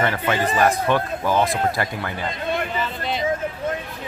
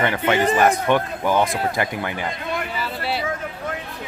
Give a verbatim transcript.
trying to fight his last hook while also protecting my neck. Get out of it.